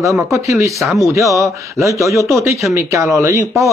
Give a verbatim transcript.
đó mà có thiên lý xã mù theo lấy cho vô tô tới chân mình cả rồi lấy những bao